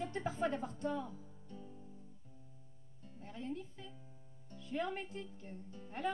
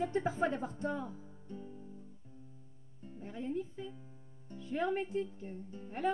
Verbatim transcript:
peut-être parfois d'avoir tort, mais rien n'y fait. Je suis hermétique, alors